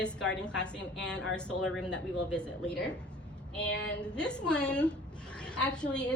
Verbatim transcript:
this garden classroom and our solar room that we will visit later. And this one actually is